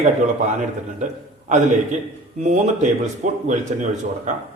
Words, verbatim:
കട്ടിയുള്ള പാൻ എടുത്തിട്ടുണ്ട്. അതിലേക്ക് മൂന്ന് ടേബിൾ സ്പൂൺ വെളിച്ചെണ്ണ ഒഴിച്ചു കൊടുക്കാം.